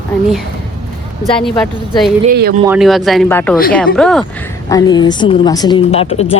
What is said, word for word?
अनि जाने बाटो चाहिँ अहिले यो मर्निङ वाक जाने बाटो हो क्या हाम्रो अनि सुँगुर मासु लिने बाटो